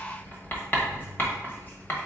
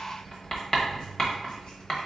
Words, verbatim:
(no speech)